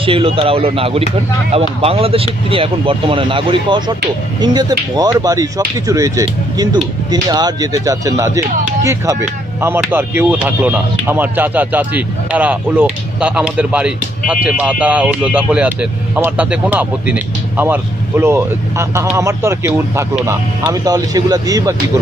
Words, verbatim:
সে হলো তারা হলো নাগরিক হন এবং বাংলাদেশের তিনি এখন বর্তমানে নাগরিক হওয়া সত্ত্বেও ইন্ডিয়াতে ঘর বাড়ি সব কিছু রয়েছে, কিন্তু তিনি আর যেতে চাচ্ছেন না। যে কে খাবে, আমার তো আর কেউ থাকলো না, আমার চাচা চাচি তারা হলো তা আমাদের বাড়ি খাচ্ছে বা তারা হলো দখলে আছেন, আমার তাতে কোনো আপত্তি নেই, আমার হলো আমার তো আর কেউ থাকলো না, আমি তাহলে সেগুলা দিই বা কী করবো।